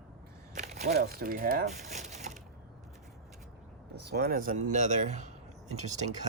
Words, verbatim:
What else do we have? This one is another interesting cut.